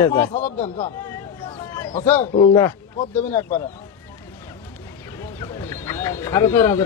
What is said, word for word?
খবর দেন যান আছে না কত দেবেন একবারে আরো